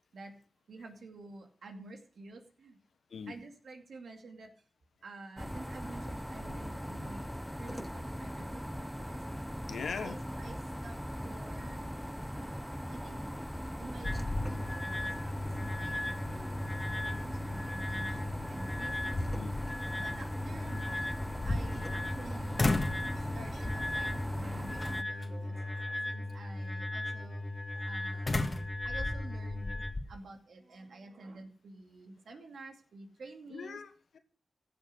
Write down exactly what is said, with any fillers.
that we have to add more skills. I Mm. just like to mention that uh, since I've mentioned that I believe that we really want to learn new hobbies, it Yeah. is nice stuff for keeping my uh, sleeping schedule somehow in balance. But after I actually started applying new hobbies, since I also uh, I also learned about it and I attended free seminars, free trainings.